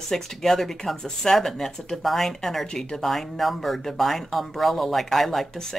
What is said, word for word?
six together becomes a seven. That's a divine energy, divine number, divine umbrella, like I like to say.